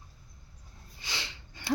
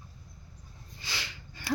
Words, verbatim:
(no speech)